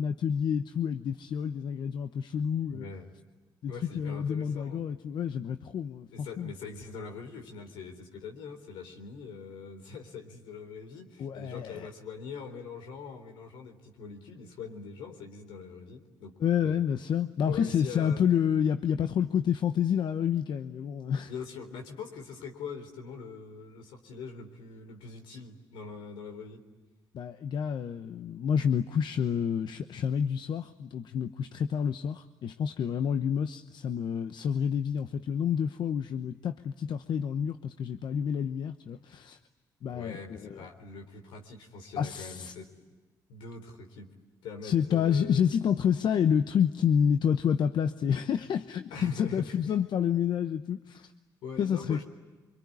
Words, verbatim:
un atelier et tout, avec des fioles, des ingrédients un peu chelous, euh, ouais. des ouais, trucs euh, de mandragore et tout. Ouais, j'aimerais trop, moi. Ça, mais ça existe dans la vraie vie, au final, c'est ce que tu as dit, hein, c'est la chimie, euh, ça, ça existe dans la vraie vie. Ouais. Il y a des gens qui arrivent à soigner en mélangeant, en mélangeant des petites molécules, ils soignent des gens, ça existe dans la vraie vie. Donc, ouais, ouais, bien sûr. Bah après, ouais, c'est euh... un peu le. Il n'y a, y a pas trop le côté fantasy dans la vraie vie, quand même. Mais bon, bien sûr. Bah, tu penses que ce serait quoi, justement, le, le sortilège le plus, le plus utile dans la, dans la vraie vie? Bah, gars, euh, moi je me couche, euh, je, je suis un mec du soir, donc je me couche très tard le soir, et je pense que vraiment l'humos, ça me sauverait des vies. En fait, le nombre de fois où je me tape le petit orteil dans le mur parce que j'ai pas allumé la lumière, tu vois. Bah, ouais, mais euh, c'est pas le plus pratique, je pense qu'il y en a ah, quand même d'autres qui permettent. Je sais pas, j'hésite entre ça et le truc qui nettoie tout à ta place, tu sais. Comme ça, t'as plus besoin de faire le ménage et tout. Ouais, ça, ça non, serait. Moi, je...